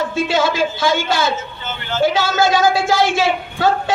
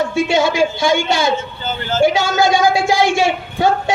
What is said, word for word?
দিতে হবে স্থায়ী কাজ। এটা আমরা জানাতে চাই যে প্রত্যেক